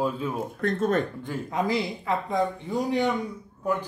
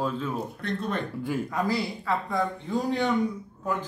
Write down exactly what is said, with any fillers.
পিঙ্কু ভাই জি, আমি আপনার ইউনিয়ন